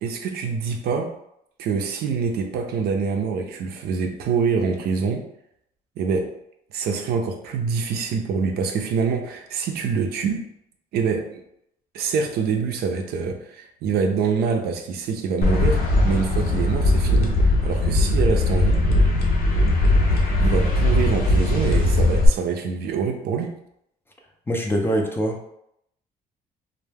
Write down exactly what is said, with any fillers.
Est-ce que tu te dis pas que s'il n'était pas condamné à mort et que tu le faisais pourrir en prison, eh ben, ça serait encore plus difficile pour lui? Parce que finalement, si tu le tues, eh ben, certes, au début, ça va être, euh, il va être dans le mal parce qu'il sait qu'il va mourir, mais une fois qu'il est mort, c'est fini. Alors que s'il reste en vie, il va pourrir en prison et ça va être, ça va être une vie horrible pour lui. Moi, je suis d'accord avec toi.